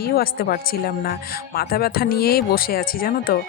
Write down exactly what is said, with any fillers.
আসতে পারছিলাম না, মাথা ব্যথা নিয়েই বসে আছি জানো তো।